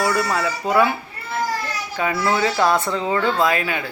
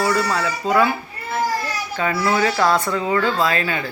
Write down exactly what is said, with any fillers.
Kozhikode, Malappuram, Kannur, Kasaragod, Wayanad.